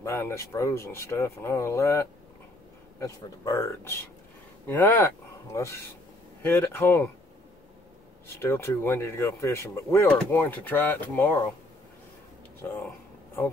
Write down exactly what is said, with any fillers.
buying this frozen stuff and all that. That's for the birds. Alright, let's head it home. Still too windy to go fishing, but we are going to try it tomorrow. So